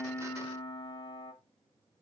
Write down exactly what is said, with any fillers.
(no speech)